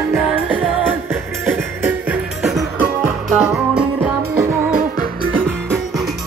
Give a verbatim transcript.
Kau